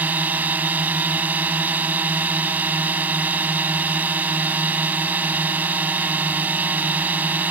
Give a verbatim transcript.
(no speech)